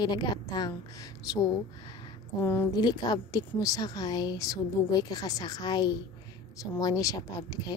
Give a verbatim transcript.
nagatang. So kung dili ka abdik mo sakay, so dugay ka kasakay. So mo ni siya paabdik kay